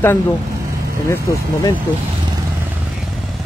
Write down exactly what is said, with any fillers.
en estos momentos